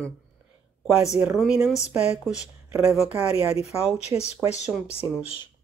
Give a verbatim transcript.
quasi ruminans pecus revocare ad facies quae sumpsimus.